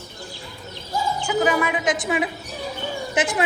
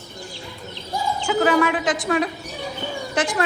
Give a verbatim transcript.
ಸಕುರ ಮಾಡು, ಟಚ್ ಮಾಡು, ಟಚ್ ಮಾಡು.